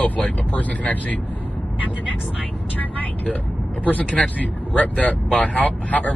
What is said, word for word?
Like a person can actually. At the next light, turn right. Yeah, a person can actually rep that by how however.